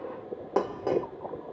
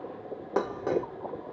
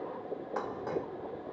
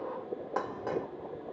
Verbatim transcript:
(no speech)